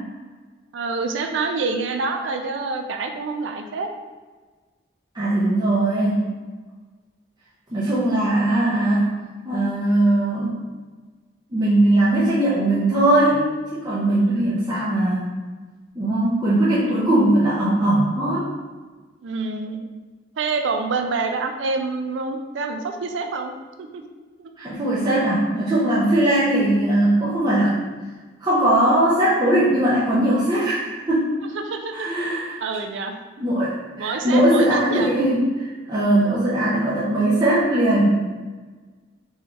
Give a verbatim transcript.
Ừ, sếp nói gì nghe đó thôi chứ cãi cũng không lại sếp. À thì đúng rồi, nói chung là à, ờ, mình mình làm hết trách nhiệm của mình thôi, chứ còn mình thì làm sao mà, đúng không, quyền quyết định cuối cùng vẫn là ở ở thôi. Ừ. Thế còn bên bà có ấm em không, có hạnh phúc với sếp không? Hạnh phúc với sếp à, nói chung là freelance thì ờ, cũng không phải là không có sếp cố định nhưng mà lại có nhiều sếp. Ừ nhờ. mỗi Mỗi sếp mỗi dự mỗi tính án nhờ. thì ờ, mỗi dự án thì có tận mấy sếp liền.